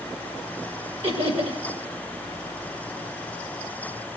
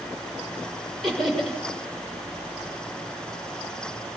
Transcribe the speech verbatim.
(no speech)